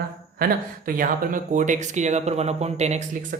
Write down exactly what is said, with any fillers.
है ना। तो यहाँ पर मैं कोट एक्स की जगह पर वन अपॉन टेन एक्स लिख सकता